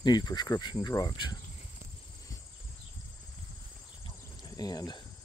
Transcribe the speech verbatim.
need prescription drugs. And